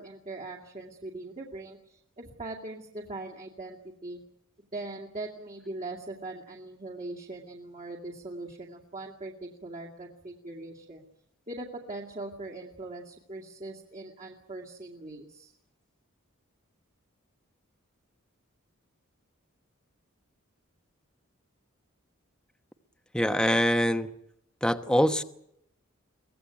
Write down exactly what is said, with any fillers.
interactions within the brain. If patterns define identity, then that may be less of an annihilation and more the solution of one particular configuration, with a potential for influence to persist in unforeseen ways. Yeah, and that also